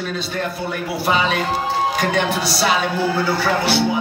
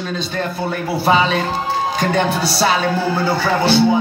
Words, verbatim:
And is therefore labeled violent, condemned to the silent movement of rebels.